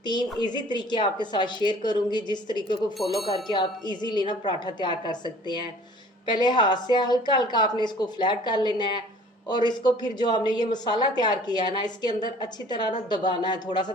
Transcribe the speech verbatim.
तीन इजी तरीके आपके साथ शेयर करूंगी, जिस तरीके को फॉलो करके आप इजीली ना पराठा तैयार कर सकते हैं। पहले हाथ से हल्का हल्का आपने इसको फ्लैट कर लेना है और इसको फिर जो हमने ये मसाला तैयार किया है ना, इसके अंदर अच्छी तरह ना दबाना है, थोड़ा सा